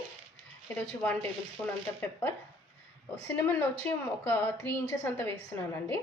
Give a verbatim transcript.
ఇది వచ్చి one table spoon అంత పెప్పర్. సిన్నమన్ వచ్చి ఒక త్రీ ఇంచెస్ అంతా వేస్తున్నానండి.